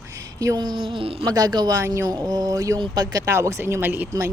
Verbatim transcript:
yung magagawa nyo o yung pagkatawag sa inyo maliit man